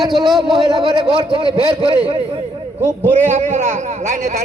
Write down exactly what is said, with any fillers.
চলো মহিলা ঘরে ঘর থেকে বের করে খুব ভোরে আপনারা লাইনে